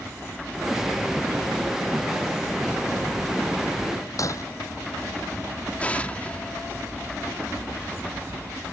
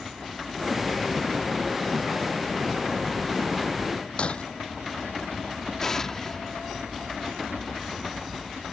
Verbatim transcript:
(no speech)